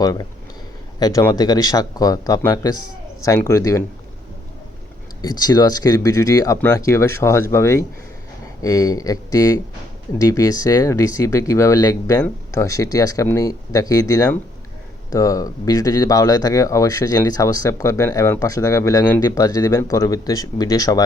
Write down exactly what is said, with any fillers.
করবে। জমাতেকারী স্বাক্ষর, তো আপনারা একটা সাইন করে দিবেন। এই ছিল আজকের ভিডিওটি। আপনারা কীভাবে সহজভাবেই এই একটি ডিপিএসে রিসিপে কীভাবে লিখবেন, তো সেটি আজকে আপনি দেখিয়ে দিলাম। তো ভিডিওটি যদি ভালো লাগে থাকে অবশ্যই চ্যানেলটি সাবস্ক্রাইব করবেন এবং পাশে থাকা বেল আইকনটি বাজিয়ে দেবেন পরবর্তী ভিডিও সবার